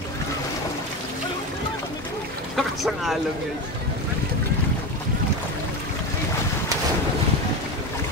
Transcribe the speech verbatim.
Nakasangalang guys.